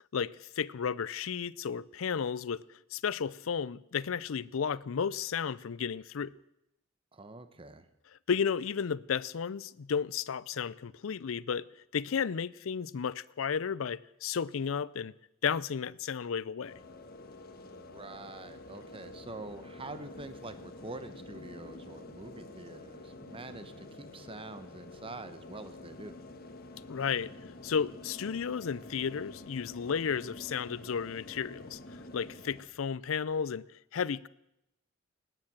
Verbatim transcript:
like thick rubber sheets or panels with special foam that can actually block most sound from getting through. Okay. But you know, even the best ones don't stop sound completely, but they can make things much quieter by soaking up and bouncing that sound wave away. Right. Okay. So, how do things like recording studios or movie theaters manage to keep sounds inside as well as they do? Right. So, studios and theaters use layers of sound absorbing materials, like thick foam panels and heavy